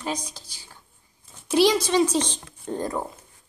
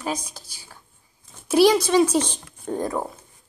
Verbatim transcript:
prijskaartje. drieëntwintig euro.